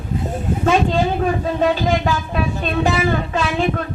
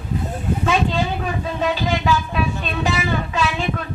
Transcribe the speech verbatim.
నాకేమి గుర్తుండట్లేదు డాక్టర్, తింటాను కానీ